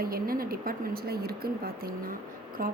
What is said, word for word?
என்னென்ன டிபார்ட்மெண்ட்ஸ்லாம் இருக்குதுன்னு பார்த்தீங்கன்னா